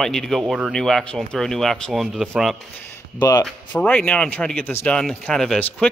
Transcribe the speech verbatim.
Might need to go order a new axle and throw a new axle into the front. But for right now, I'm trying to get this done kind of as quick